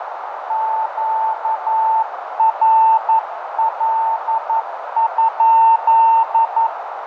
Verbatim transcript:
(no speech)